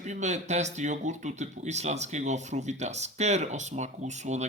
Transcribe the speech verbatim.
Robimy test jogurtu typu islandzkiego Fruvitas Ker o smaku słonego.